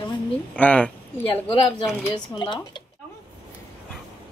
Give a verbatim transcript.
ఇవాళ గులాబ్ జామ్ చేసుకుందాం.